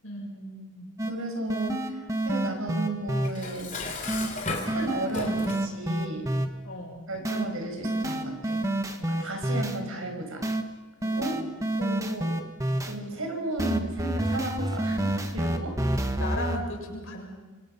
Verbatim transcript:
음. 그래서 헤어나가는 거에 큰 어려움 없이 어. 결정을 내릴 수 있었던 것 같아. 그러니까 '다시 한번 잘해 보자.' 그리고 또 좀 '새로운 삶을 살아보자.' 이런 거? 나랑은 또 좀 반